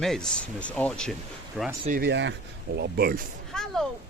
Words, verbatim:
Mez nes arching, gracias o a both. Hello.